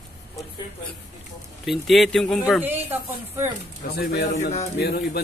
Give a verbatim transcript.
Confirm, twenty-eight yung confirm. twenty-eight ang confirm. Kasi meron, meron iba